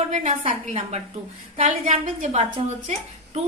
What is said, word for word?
করবেন না circle number two, তাহলে জানবেন যে বাচ্চা হচ্ছে টু